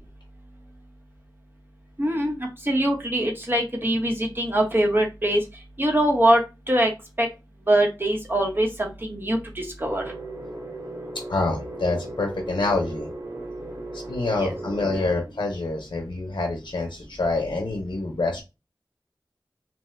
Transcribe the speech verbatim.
Hmm, absolutely. It's like revisiting a favorite place. You know what to expect, but there's always something new to discover. Oh, that's a perfect analogy. Speaking of Yes. familiar pleasures, have you had a chance to try any new restaurants?